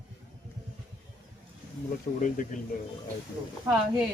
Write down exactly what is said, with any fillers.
मला तेवढेच देखील हा हे